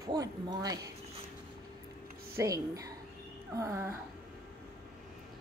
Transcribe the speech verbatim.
point my thing. Uh,